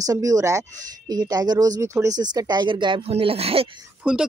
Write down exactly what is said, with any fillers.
मौसम भी हो रहा है। ये टाइगर रोज़ भी थोड़े से इसका टाइगर गायब होने लगा है। फूल तो